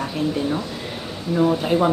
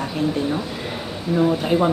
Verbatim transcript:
La gente, ¿no? No traigo a